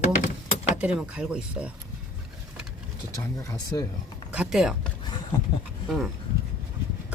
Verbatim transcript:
배터리만 갈고 있어요. 저 장가 갔어요. 갔대요. 응.